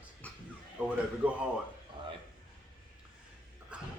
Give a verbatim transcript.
or whatever. Go hard. All right.